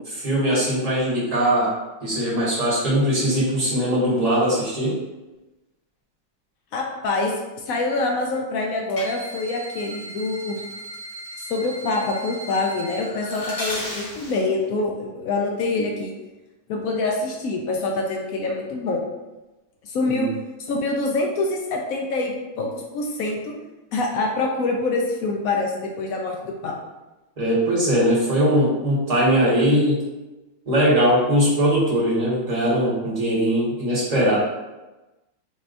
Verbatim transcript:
Filme assim pra indicar que seja mais fácil, que eu não preciso ir pro cinema dublado assistir. Rapaz, saiu no Amazon Prime agora, foi aquele do sobre o Papa Conclave, né? O pessoal tá falando muito bem. Eu, tô, eu anotei ele aqui para eu poder assistir. O pessoal tá dizendo que ele é muito bom. Sumiu, subiu duzentos e setenta e poucos por cento a, a procura por esse filme, parece, depois da morte do Papa. É, pois é, né? Foi um, um time aí legal com os produtores, né? Ganharam um dinheirinho inesperado.